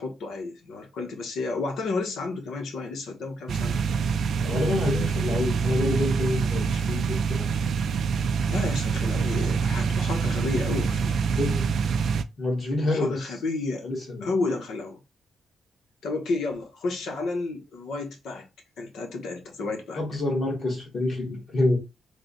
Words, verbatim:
حطه عادي اللي هو الكواليتي، بس هي واعتقد هو لسه عنده كمان شويه، لسه قدامه كام سنه. لا يا استاذ خلاوي هتبقى حركه غبيه قوي، حركه غبيه قوي ده خلاوي. طب اوكي يلا خش على الرايت باك، انت هتبدا انت في الرايت باك. اقصر مركز في تاريخ البريمير